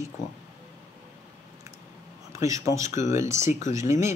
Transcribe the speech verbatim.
quoi. Après, je pense qu'elle sait que je l'aimais.